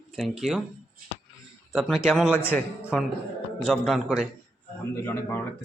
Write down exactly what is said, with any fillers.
Thank you. তো আপনার কেমন লাগছে ফোন জব ডান করে? আলহামদুলিল্লাহ, অনেক ভালো লাগছে।